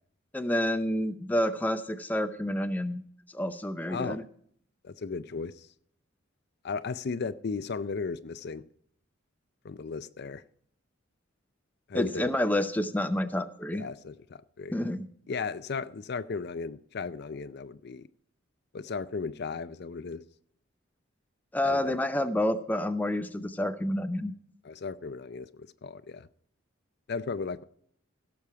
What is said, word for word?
And then the classic sour cream and onion. It's also very Oh, good. that's a good choice. I, I see that the salt and vinegar is missing from the list there. How do you It's in think? my list, just not in my top three. Yeah, it's such a top three. Yeah, sour, the sour cream and onion, chive and onion, that would be, what, sour cream and chive, is that what it is? Uh, they might have both, but I'm more used to the sour cream and onion. Uh, sour cream and onion is what it's called, yeah. That's probably like